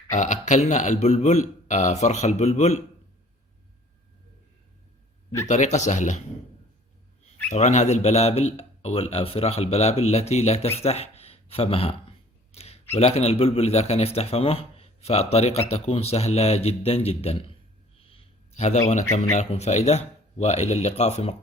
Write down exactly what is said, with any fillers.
أكلنا البلبل فرخ البلبل بطريقة سهلة. طبعا هذه البلابل أو فراخ البلابل التي لا تفتح فمها، ولكن البلبل إذا كان يفتح فمه فالطريقة تكون سهلة جدا جدا. هذا ونتمنى لكم فائدة، وإلى اللقاء في مقطع